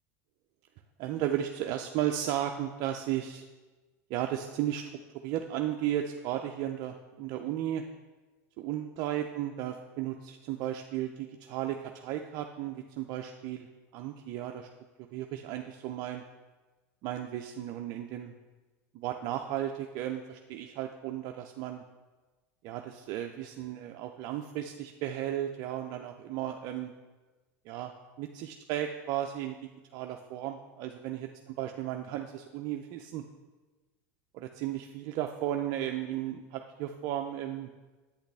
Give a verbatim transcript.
Ähm, da würde ich zuerst mal sagen, dass ich, ja, das ziemlich strukturiert angehe, jetzt grade hier in der in der Uni zu Unzeiten. Da benutze ich zum Beispiel digitale Karteikarten wie zum Beispiel Anki, ja. Da strukturiere ich eigentlich so mein mein Wissen und in dem Wort nachhaltig, ähm, verstehe ich halt drunter, dass man, ja, das, äh, Wissen, äh, auch langfristig behält, ja, und dann auch immer, ähm, ja, mit sich trägt quasi in digitaler Form. Also, wenn ich jetzt zum Beispiel mein ganzes Uniwissen oder ziemlich viel davon, ähm, in Papierform, ähm